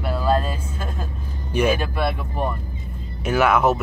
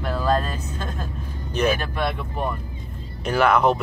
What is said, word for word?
the lettuce. Yeah. In the burger bun. In like a whole